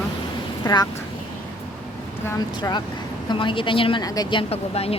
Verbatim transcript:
truck. Tram truck. Kung makikita nyo naman agad yan pagbaba nyo